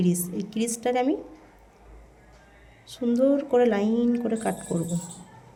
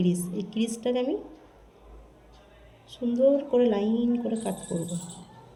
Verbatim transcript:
Crease, এই ক্রিজটাকে আমি সুন্দর করে লাইন করে কাট করব।